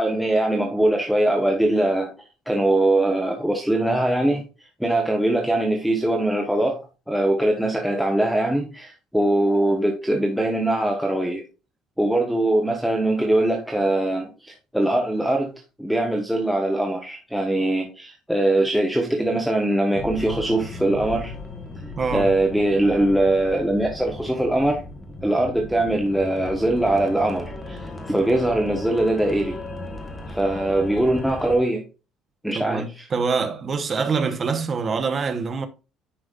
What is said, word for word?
إن هي يعني مقبولة شوية أو أدلة كانوا واصلين لها يعني. منها كانوا بيقول لك يعني إن في صور من الفضاء وكالة ناسا كانت عاملاها يعني وبتبين إنها كروية. وبرضو مثلا ممكن يقول لك الأرض بيعمل ظل على القمر يعني. شفت كده مثلا لما يكون في خسوف في القمر اه لما يحصل خسوف القمر الأرض بتعمل ظل على القمر فبيظهر إن الظل ده دائري فبيقولوا إنها كروية. مش طب عارف. طب بص، اغلب الفلاسفه والعلماء اللي هم